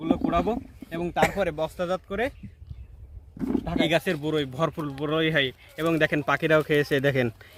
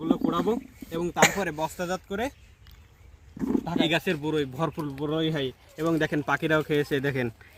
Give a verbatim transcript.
গুলো কুড়াবো এবং তারপরে বস্তাজাত করে এই গাছের বড়ই ভরপুর বড়ই হয় এবং দেখেন পাখিরাও খেয়েছে। দেখেন